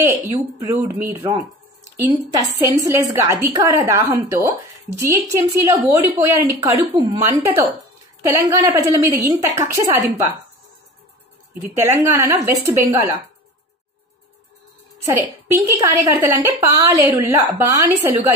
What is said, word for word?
You proved me wrong. ఇంత senseless గా అధికార దాహంతో జిహెచ్ఎంసీలో ఓడిపోయారని కడుపు మంటతో తెలంగాణ ప్రజల మీద ఇంత కక్ష సాధింప. ఇది తెలంగాణ వెస్ట్ బెంగాలా? సరే, పింకీ కార్యకర్తలంటే పాలేరుల్లా బానిసలుగా